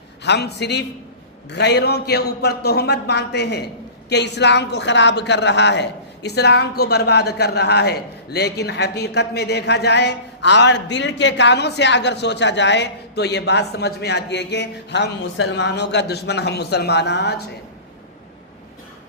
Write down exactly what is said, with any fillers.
हम सिर्फ गैरों के ऊपर तोहमत बांधते हैं कि इस्लाम को ख़राब कर रहा है, इस्लाम को बर्बाद कर रहा है, लेकिन हकीकत में देखा जाए और दिल के कानों से अगर सोचा जाए तो ये बात समझ में आती है कि हम मुसलमानों का दुश्मन हम मुसलमान आज हैं।